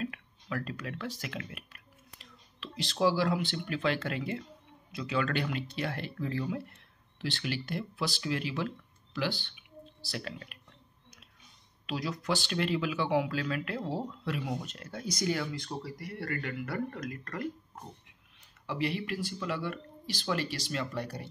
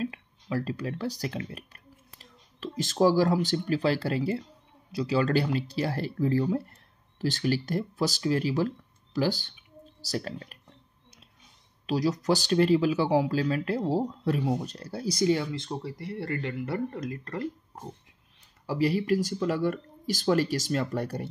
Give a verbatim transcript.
Multiplied by second variable. तो इसको अगर हम सिंप्लीफाई करेंगे, जो कि ऑलरेडी हमने किया है वीडियो में, तो इसको लिखते हैं first variable plus second variable. तो जो फर्स्ट वेरिएबल का कॉम्प्लीमेंट है वो रिमूव हो जाएगा, इसीलिए हम इसको कहते हैं रिडंडेंट लिटरल प्रूफ। अब यही प्रिंसिपल अगर इस वाले केस में अप्लाई करेंगे